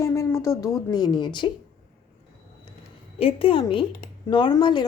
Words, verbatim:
M L মতো দুধ নিয়ে নিয়েছি। এতে আমি নর্মাল